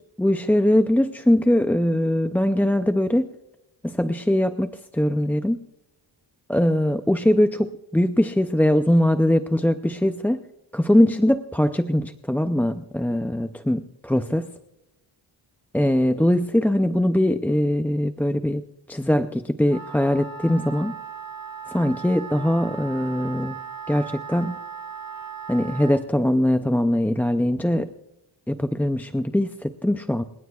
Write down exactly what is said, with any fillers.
Bu işe yarayabilir çünkü e, ben genelde böyle mesela bir şey yapmak istiyorum diyelim. Ee, O şey böyle çok büyük bir şeyse veya uzun vadede yapılacak bir şeyse kafamın içinde parça pinçik, tamam mı? Ee, tüm proses. Ee, dolayısıyla hani bunu bir e, böyle bir çizelge gibi hayal ettiğim zaman sanki daha e, gerçekten hani hedef tamamlaya tamamlaya ilerleyince yapabilirmişim gibi hissettim şu an.